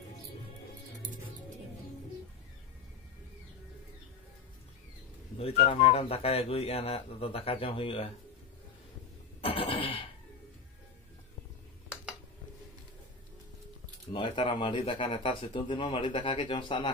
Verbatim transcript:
ᱫᱩᱭ ᱛᱟᱨᱟ ᱢᱮᱰᱟᱢ ᱫᱟᱠᱟᱭ ᱟᱹᱜᱩᱭᱮᱜᱼᱟ ᱱᱟ ᱫᱚ ᱫᱟᱠᱟ ᱡᱚᱢ ᱦᱩᱭᱩᱜᱼᱟ ᱱᱚᱭ ᱛᱟᱨᱟ ᱢᱟᱹᱲᱤ ᱫᱟᱠᱟ ᱱᱮᱛᱟᱨ ᱥᱤᱛᱩᱝ ᱫᱤᱱ ᱢᱟ ᱢᱟᱹᱲᱤ ᱫᱟᱠᱟ ᱜᱮ ᱡᱚᱢ ᱥᱟᱱᱟ